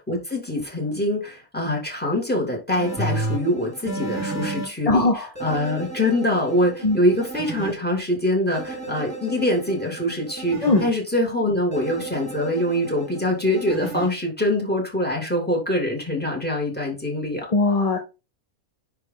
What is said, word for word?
我自己曾经，呃，长久地待在属于我自己的舒适区里。然后呃，真的，我有一个非常长时间的，呃，依恋自己的舒适区，嗯。但是最后呢，我又选择了用一种比较决绝的方式挣脱出来，收获个人成长这样一段经历啊。哇。